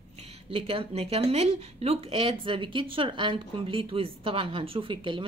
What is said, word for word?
نكمل look at the picture and complete with. طبعا هنشوف الكلمات